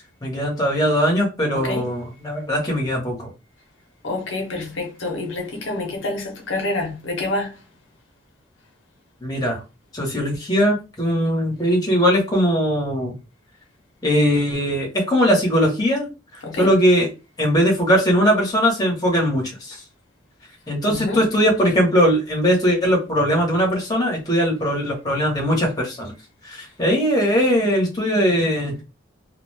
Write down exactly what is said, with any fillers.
Me quedan todavía dos años, Ok, pero la verdad es que me queda poco. ok, perfecto. Y platícame, ¿qué tal está tu carrera? ¿De qué va? Mira, sociología, como te he dicho, igual es como, eh, es como la psicología, Ok. solo que en vez de enfocarse en una persona, se enfoca en muchas. Entonces tú Ujú. estudias, por ejemplo, en vez de estudiar los problemas de una persona, estudias el pro- los problemas de muchas personas. Y ahí es el estudio de